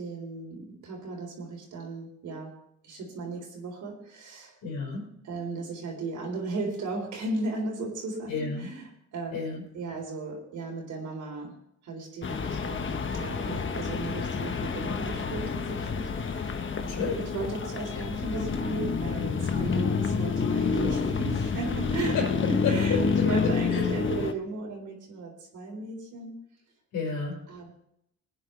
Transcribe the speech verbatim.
dem Packer, das mache ich dann, ja, ich schätze mal nächste Woche, Ja. ähm, dass ich halt die andere Hälfte auch kennenlerne sozusagen. Ja. Ja. Ähm, ja, also, ja, mit der Mama habe ich direkt, ähm, ja, also 'n richtigen Bondgefühl tatsächlich. Schön. Ich wollte das erst gar nicht in diesem Szenario, ich wollte eigentlich ich wollte eigentlich entweder Junge oder Mädchen oder zwei Mädchen. Ja. ab